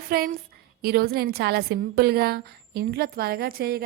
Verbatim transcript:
friends, ఈరోజు నేను చాలా సింపుల్గా ఇంట్లో త్వరగా చేయగల